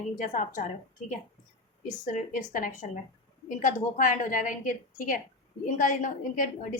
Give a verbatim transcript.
जैसा आप चाह रहे हो, ठीक है। इस इस कनेक्शन में इनका धोखा एंड हो जाएगा इनके, ठीक है। इनका इनके